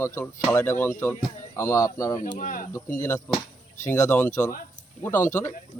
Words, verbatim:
অঞ্চল, সালাইডাঙ্গা অঞ্চল, আমার আপনার দক্ষিণ দিনাজপুর সিংগাদা অঞ্চল, গোটা অঞ্চলে